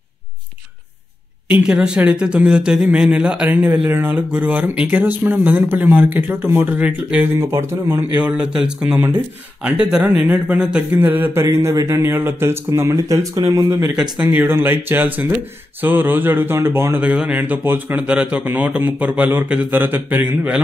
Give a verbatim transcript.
ఇంకే రోజు స్టార్ట్ అయితే తొమ్మిదో తేదీ మే నెల రెండు వేల ఇరవై నాలుగు గురువారం. ఇంకే రోజు మనం మదనపల్లి మార్కెట్లో టొమాటో రేట్లు ఏ విధంగా పడుతున్నాయో మనం ఈ వాళ్ళలో తెలుసుకుందామండి. అంటే ధర నిన్నటి పైన తగ్గిందా లేదా పెరిగిందా వీటిని ఈ వాళ్ళలో తెలుసుకుందామండి. తెలుసుకునే ముందు మీరు ఖచ్చితంగా ఈ వీడియోని లైక్ చేయాల్సిందే. సో రోజు అడుగుతా ఉంటే బాగుండదు కదా, నేనుతో పోల్చుకుంటే ధర అయితే ఒక నూట ముప్పై రూపాయల వరకు అయితే ధర అయితే పెరిగింది. వేల